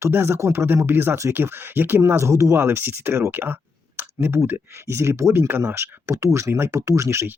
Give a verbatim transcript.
То де закон про демобілізацію, яким, яким нас годували всі ці три роки, а? Не буде. І Зілібобінька наш, потужний, найпотужніший